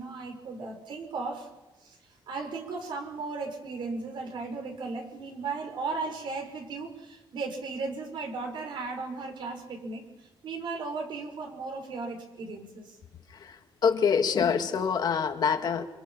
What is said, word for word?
know, I could uh, think of. I'll think of some more experiences. I'll try to recollect. Meanwhile, or I'll share with you the experiences my daughter had on her class picnic. Meanwhile, over to you for more of your experiences. Okay, sure. So uh, that uh,